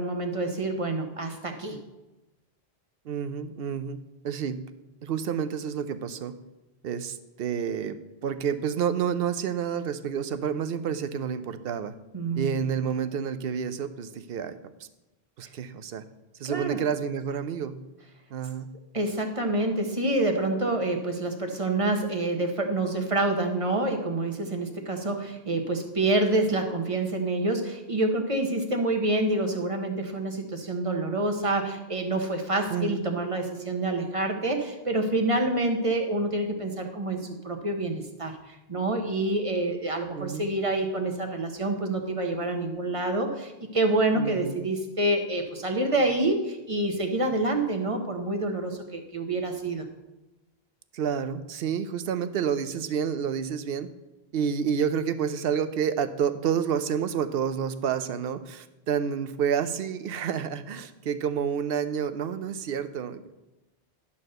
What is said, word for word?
el momento de decir, bueno, hasta aquí. Ujú, ujú. Eh, sí, justamente eso es lo que pasó. Este, porque, pues, no no no hacía nada al respecto, o sea, pa más bien parecía que no le importaba. Y Mm, en el momento en el que vi eso, pues, dije: "Ay, no, pues pues, ¿qué?". O sea, se supone que claro. eras mi mejor amigo. Ajá. Exactamente, sí, de pronto, eh, pues las personas, eh, defra nos defraudan, ¿no? Y como dices, en este caso, eh, pues pierdes la confianza en ellos. Y yo creo que hiciste muy bien, digo, seguramente fue una situación dolorosa, eh, no fue fácil Ujú. tomar la decisión de alejarte, pero finalmente uno tiene que pensar como en su propio bienestar, ¿no? Y, eh, a lo mejor Ujú. seguir ahí con esa relación, pues no te iba a llevar a ningún lado. Y qué bueno que Ujú. decidiste, eh, pues salir de ahí y seguir adelante, ¿no? Por muy doloroso que que hubiera sido. Claro, sí, justamente lo dices bien, lo dices bien. Y y yo creo que, pues, es algo que a to todos lo hacemos o a todos nos pasa, ¿no? Tan fue así que como un año no, no es cierto.